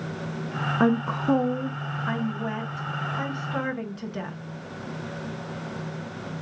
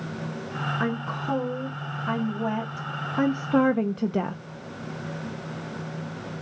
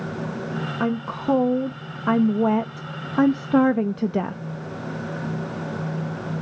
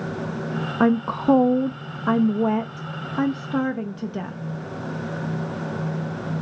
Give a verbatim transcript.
I'm cold, I'm wet, I'm starving to death.